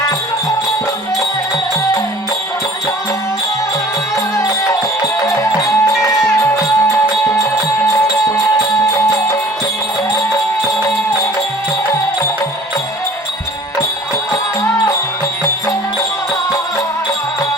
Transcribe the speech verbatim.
(no speech)